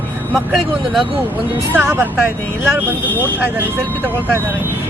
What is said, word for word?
ಮಕ್ಕಳಿಗೆ ಒಂದು ನಗು, ಒಂದು ಉತ್ಸಾಹ ಬರ್ತಾ ಇದೆ. ಎಲ್ಲರೂ ಬಂದು ನೋಡ್ತಾ ಇದ್ದಾರೆ, ಸೆಲ್ಫಿ ತಗೊಳ್ತಾ ಇದ್ದಾರೆ.